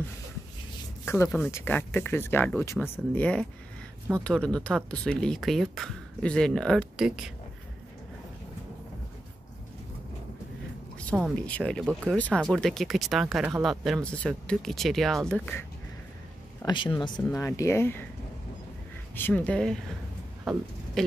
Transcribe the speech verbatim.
Kılıfını çıkarttık rüzgarda uçmasın diye. Motorunu tatlı suyla yıkayıp üzerini örttük. Son bir şöyle bakıyoruz. Ha, buradaki kıçtan kara halatlarımızı söktük. İçeriye aldık. Aşınmasınlar diye. Şimdi